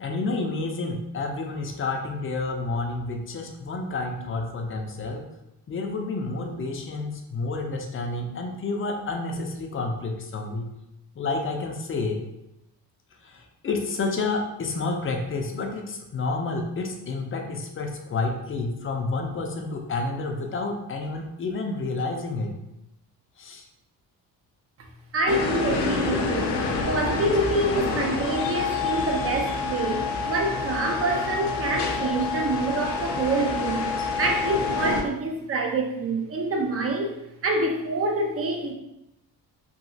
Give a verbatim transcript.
And you know, imagine everyone starting their morning with just one kind thought for themselves. There would be more patience, more understanding, and fewer unnecessary conflicts only. Like I can say, it's such a small practice, but it's normal. Its impact spreads quietly from one person to another without anyone even realizing it. I do agree with you. Positivity is contagious in the best way. One calm person can change the mood of the whole room, and it all begins privately in the mind and before the day